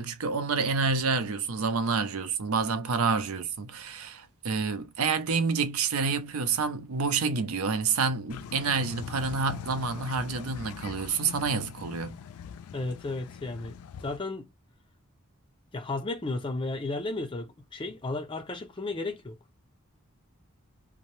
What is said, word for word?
Çünkü onlara enerji harcıyorsun, zaman harcıyorsun, bazen para harcıyorsun. Ee, eğer değmeyecek kişilere yapıyorsan boşa gidiyor. Hani sen enerjini, paranı, ha- zamanını harcadığınla kalıyorsun. Sana yazık oluyor. Evet, evet, yani zaten ya hazmetmiyorsan veya ilerlemiyorsan şey arkadaşlık kurmaya gerek yok.